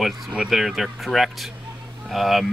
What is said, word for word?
what what their their correct um,